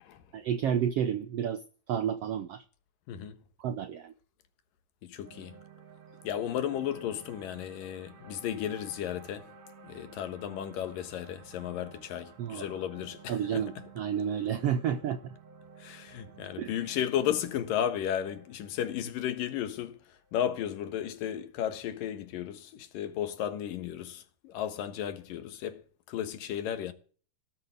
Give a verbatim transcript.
Yani eker dikerim. Biraz tarla falan var. Hı hı. Bu kadar yani. E, çok iyi. Ya umarım olur dostum yani. E, biz de geliriz ziyarete. E, tarlada mangal vesaire, semaverde çay. Güzel Oo, olabilir. tabii canım. Aynen öyle. Yani büyük şehirde o da sıkıntı abi yani. Şimdi sen İzmir'e geliyorsun. Ne yapıyoruz burada? İşte Karşıyaka'ya gidiyoruz. İşte Bostanlı'ya iniyoruz. Alsancak'a gidiyoruz. Hep klasik şeyler ya.